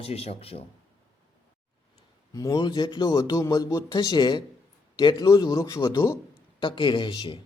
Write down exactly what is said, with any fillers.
પહોંચી શકશો. મૂળ જેટલું વધુ મજબૂત થશે તેટલું જ વૃક્ષ વધુ ટકી રહેશે.